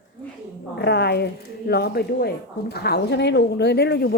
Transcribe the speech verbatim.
รายล้อมไปด้วยขุนเขาใช่ไหมลุงเลยนี่เราอยู่